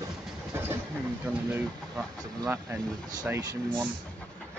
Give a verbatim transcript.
And we've done the move back to that end of the station one.